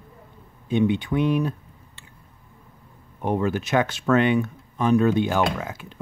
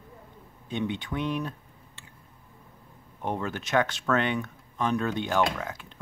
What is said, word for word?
in between, over the check spring, under the L bracket.